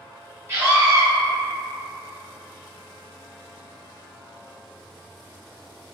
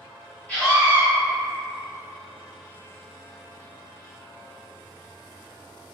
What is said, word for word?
(no speech)